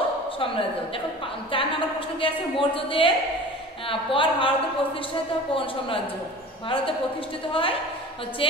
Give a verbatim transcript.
সাম্রাজ্য। দেখো চার নম্বর প্রশ্ন কি আছে, মৌর্যদের পর ভারতে প্রতিষ্ঠিত কোন সাম্রাজ্য? ভারতে প্রতিষ্ঠিত হয় হচ্ছে